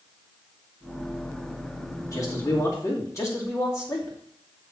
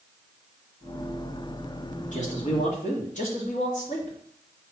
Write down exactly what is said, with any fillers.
just as we want food, just as we want sleep.